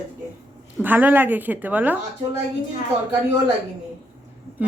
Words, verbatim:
ভালো লাগে খেতে বলো? মাছও লাগেনি, তরকারিও লাগেনি।